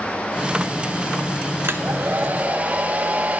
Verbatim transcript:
(no speech)